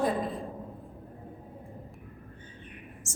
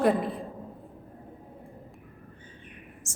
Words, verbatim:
करनी है।